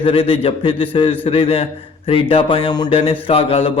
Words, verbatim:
ਸਿਰੇ ਦੇ ਜੱਫੇ ਤੇ ਸਿਰੇ ਦੇ ਰੀਡਾ ਪਾਈਆਂ ਮੁੰਡਿਆਂ ਨੇ ਸਟਾ ਗੱਲ